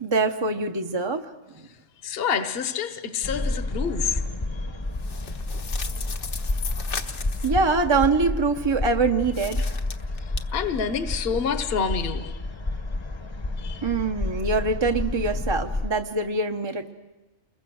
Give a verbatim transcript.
Therefore, you deserve. So, existence itself is a proof. Yeah, the only proof you ever needed. I'm learning so much from you. Hmm, you're returning to yourself. That's the real miracle.